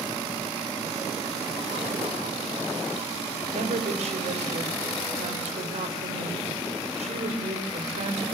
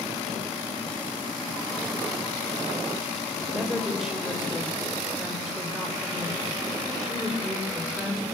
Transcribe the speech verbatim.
Never did she look at him. She was not for him. She was being